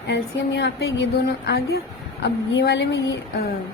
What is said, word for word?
LCM यहाँ पे ये दोनों आ गया। अब ये वाले में ये आ,